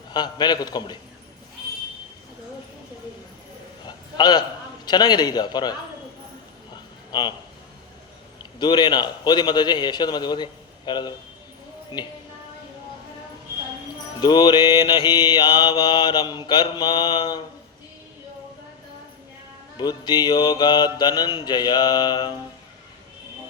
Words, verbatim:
ಹಾಂ, ಮೇಲೆ ಕೂತ್ಕೊಂಬಿಡಿ. ಅದ ಚೆನ್ನಾಗಿದೆ, ಇದು ಪರವಾಗಿಲ್ಲ. ಹಾಂ, ದೂರೇನ ಓದಿ ಮಧ್ವಜೆ, ಯಶೋದ ಮಧ್ವ ಓದಿ ಯಾರಾದರೂ. ನೀ ದೂರೇನ ಹಿ ಆವಾರಂ ಕರ್ಮ ಬುದ್ಧಿಯೋಗ ಧನಂಜಯ